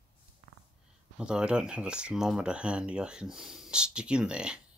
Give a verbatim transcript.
Although I don't have a thermometer handy I can stick in there.